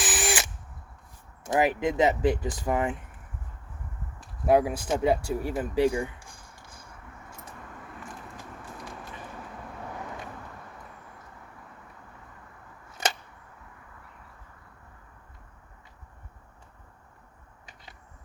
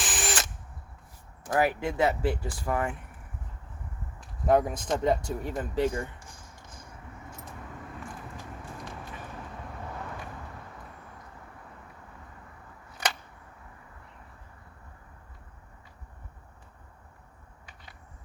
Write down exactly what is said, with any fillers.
Alright, did that bit just fine. Now we're going to step it up to even bigger.